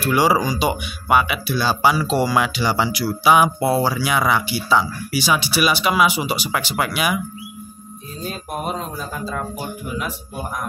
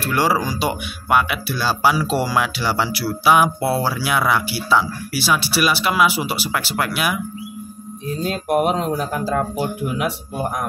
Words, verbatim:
dulur untuk paket delapan koma delapan juta, powernya rakitan. Bisa dijelaskan Mas untuk spek-speknya? Ini power menggunakan trapodona sepuluh